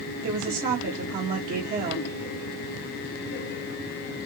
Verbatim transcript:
There was a stoppage upon Ludgate Hill.